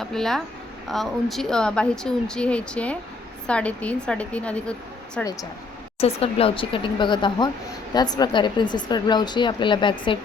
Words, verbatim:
आपल्याला उंची बाहीची उंची घ्यायची आहे साडेतीन साडेतीन अधिक साडेचार. प्रिन्सेस कट ब्लाऊजची कटिंग बघत आहोत. त्याच प्रकारे प्रिन्सेस कट ब्लाऊजची आपल्याला बॅक साईड